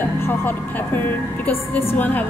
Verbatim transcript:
hot hot pepper because this one have